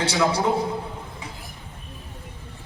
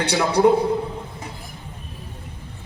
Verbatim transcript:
ఇచ్చినప్పుడు